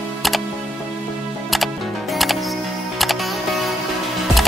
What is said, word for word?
(no speech)